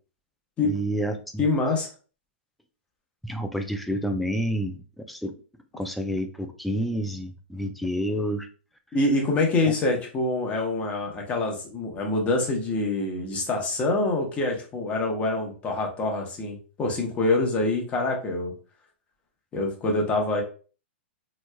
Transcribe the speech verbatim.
E, E a- que massa. roupas de frio também, você consegue aí por quinze, vinte euros. E, e como é que é isso? É tipo, é uma, aquelas, mu- é mudança de, de estação? O que é tipo, era, ou era um torra-torra assim? Pô, cinco euros aí, caraca, eu, eu quando eu tava